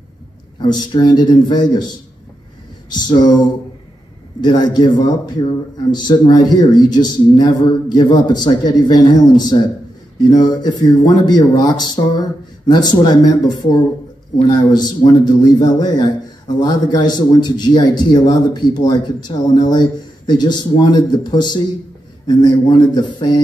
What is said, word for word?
I was stranded in Vegas. So did I give up? Here, I'm sitting right here. You just never give up. It's like Eddie Van Halen said, you know, if you want to be a rock star, and that's what I meant before when I was wanted to leave L A. I, a lot of the guys that went to G I T, a lot of the people I could tell in L A, they just wanted the pussy and they wanted the fame.